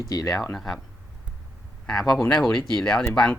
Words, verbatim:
จิแล้วนะครับอ่าพอผมได้หกริจิแล้วในบาง